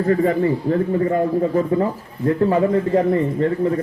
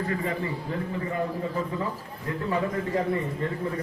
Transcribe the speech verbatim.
రెడ్డి గారిని వేదిక మీదకి రావాల్సిందిగా కోరుతున్నాం. జట్టి మదన్ రెడ్డి గారిని వేదిక మీదకి